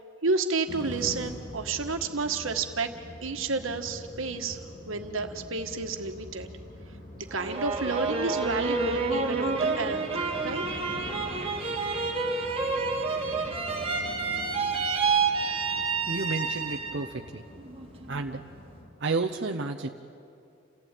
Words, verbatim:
You stay to listen. Astronauts must respect each other's space when the space is limited. The kind of learning is valuable even on the Earth, right? You mentioned it perfectly. And I also imagine